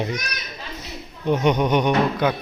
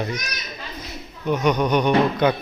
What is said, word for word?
ਓਹ ਹੋ ਹੋ ਹੋ ਕਾਕਾ